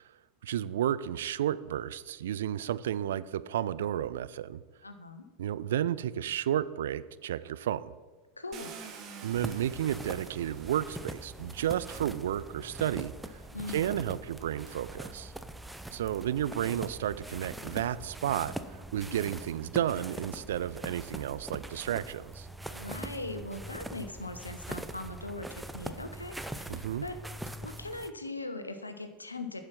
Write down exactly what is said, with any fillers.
which is work in short bursts using something like the Pomodoro method. Uh-huh. You know, then take a short break to check your phone. Cool. And then making a dedicated workspace just for work or study can help your brain focus. So then your brain will start to connect that spot with getting things done instead of anything else like distractions. Right, well, that makes more sense than Pomodoro. Okay, Mhm. but what can I do if I get tempted